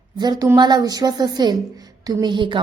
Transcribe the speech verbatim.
जर तुम्हाला विश्वास असेल तुम्ही हे काम